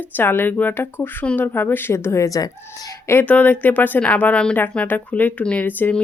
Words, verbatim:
চালের গুঁড়াটা খুব সুন্দরভাবে সেদ্ধ হয়ে যায়। এই তো দেখতে পাচ্ছেন আবার আমি ঢাকনাটা খুলে একটু নেড়েচেড়ে